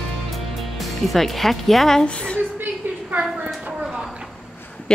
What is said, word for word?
He's like, heck yes. There's this big huge card for a door lock.